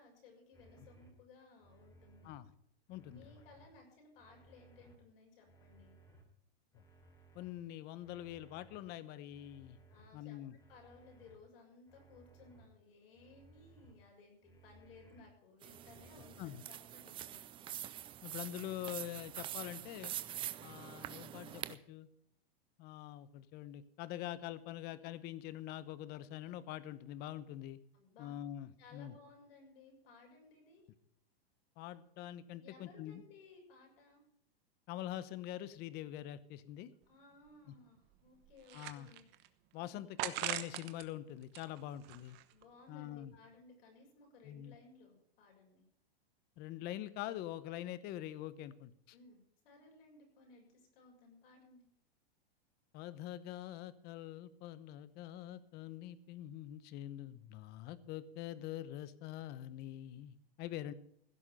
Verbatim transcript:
చెవికి వినసొంపుగా ఉంటుంది. ఆ! ఉంటుంది. మీకలా నచ్చిన పాటలేంటేంటున్నాయి చెప్పండి? కొన్ని వందల, వేల పాటలున్నాయి మరి ఆ! మనం చెప్పండి పర్వాలేదు. ఈ రోజంతా కూర్చున్నా ఏమీ అదేంటి పని లేదు నాకు. వింటానే ఆ! ఉంటాను. చెప్పండి. ఇప్పుడు అందులో చెప్పాలంటే ఆహ్, ఏ పాట చెప్పొచ్చు? ఆ! ఒకటి చూడండి 'కథగా కల్పనగా కనిపించెను నాకొక దొరసాని' అని ఓ పాటుంటుంది బావుంటుంది. అబ్బా! ఆహ్, చాలా హ్మ్. బావుందండి. పాడండిది. పాడడానికంటే కొంచెం ఎవరిదండి ఈ పాట? కమల్ హాసన్ గారు, శ్రీదేవి గారు యాక్ట్ చేసింది. ఆ! హ్మ్. ఆ! ఓకే. ఆ! ఓకే. 'వాసంత కోకిల' అనే సినిమాలో ఉంటుంది. చాలా బావుంటుంది. ఆ! బావుందండి. పాడండి. కనీసం ఒక రెండు హ్మ్. లైన్‌లు పాడండి. రెండు లైన్‌లు కాదు. ఒక లైనయితే రి ఓకే అనుకోండి. హ్మ్. సరేలెండి. పోనీ అడ్జస్ట్ అవుతాను. పాడండి. కథగా కల్పనగా కనిపించెను నాకొక దొరసాని. అయిపోయాయి రెండు.